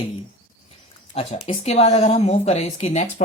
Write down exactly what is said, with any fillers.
अच्छा, इसके बाद अगर हम मूव करें इसकी नेक्स्ट